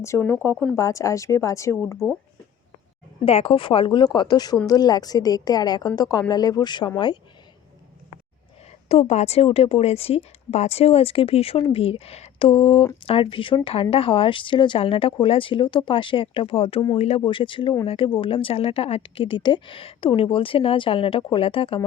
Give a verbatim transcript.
জন্য কখন বাজ আসবে, বাজে উঠবো। দেখো ফলগুলো কত সুন্দর লাগছে দেখতে, আর এখন তো কমলা লেবুর সময়। তো বাসে উঠে পড়েছি। বাসেও আজকে ভীষণ ভিড়, তো আর ভীষণ ঠান্ডা হাওয়া আসছিলো, জানলাটা খোলা ছিল। তো পাশে একটা ভদ্র মহিলা বসেছিল, ওনাকে বললাম জানলাটা আটকে দিতে, তো উনি বলছে না জানলাটা খোলা থাক, আমার